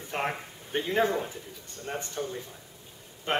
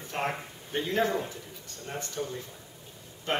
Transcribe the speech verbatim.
talk that you never want to do this, and that's totally fine. But